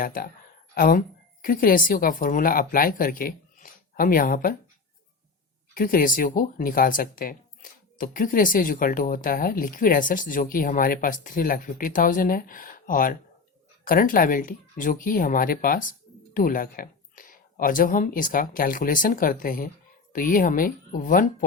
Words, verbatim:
जाता। अब हम क्विक रेशियो का फॉर्मूला अप्लाई करके हम यहाँ पर क्विक रेशियो को निकाल सकते हैं। तो क्विक रेशियो इक्वल टू होता है लिक्विड एसेट्स जो कि हमारे पास थ्री लाख फिफ्टी थाउजेंड है और करंट लायबिलिटी जो कि हमारे पास टू लाख है। और जब हम इसका कैलकुलेशन करते हैं तो ये हमें वन